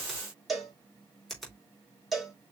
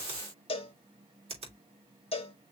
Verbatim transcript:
(no speech)